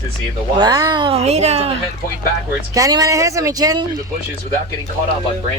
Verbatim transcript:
Wow, mira. ¿Qué animal es ese, Michelle?